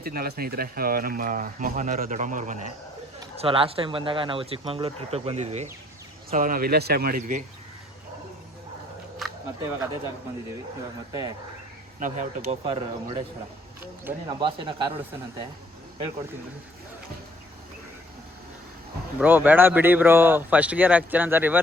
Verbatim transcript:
ಇದ್ನಲ್ಲ ಸ್ನೇಹಿತರೆ, ನಮ್ಮ ಮೋಹನ್ ಅವರ ದೊಡ್ಡಮ್ಮವ್ರ ಮನೆ. ಸೊ ಲಾಸ್ಟ್ ಟೈಮ್ ಬಂದಾಗ ನಾವು ಚಿಕ್ಕಮಂಗ್ಳೂರು ಟ್ರಿಪ್ಪಿಗೆ ಬಂದಿದ್ವಿ. ಸೊ ಅವಾಗ ನಾವು ಇಲ್ಲೇ ಸ್ಟೇ ಮಾಡಿದ್ವಿ. ಮತ್ತು ಇವಾಗ ಅದೇ ಜಾಗಕ್ಕೆ ಬಂದಿದ್ದೀವಿ. ಇವಾಗ ಮತ್ತೆ ನಾವು have to go for Murudeshwar. ಬನ್ನಿ, ನಮ್ಮ ಬಾಸ್ ಏನೋ ಕಾರ್ ಓಡಿಸ್ತಾನಂತೆ, ಹೇಳ್ಕೊಡ್ತೀನಿ ಬನ್ನಿ. ಬ್ರೋ ಬೇಡ ಬಿಡಿ ಬ್ರೋ, ಫಸ್ಟ್ ಗೇರ್ ಹಾಕ್ತೀರಂತ ರಿವರ್ಸ್